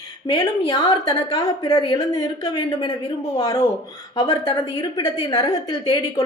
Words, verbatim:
மேலும் யார் தனக்காக பிறர் எழுந்து நிற்க வேண்டும் என விரும்புவாரோ அவர் தனது இருப்பிடத்தை நரகத்தில் தேடிக்கொள்ள